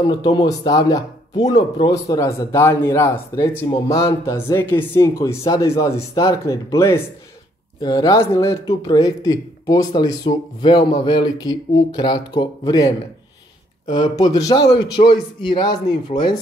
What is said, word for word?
to mu ostavlja puno prostora za daljnji rast. Recimo Manta, Z K Sync koji sada izlazi, Starknet, Blast, razni layer dva projekti postali su veoma veliki u kratko vrijeme. Podržavaju Choice i razni influenceri